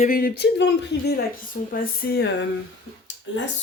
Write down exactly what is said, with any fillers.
Il y avait eu des petites ventes privées là qui sont passées euh, la